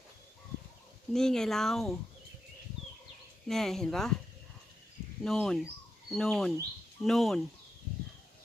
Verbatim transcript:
นี่ไงเราเนี่ยเห็นปะโน่นโน่นโน่น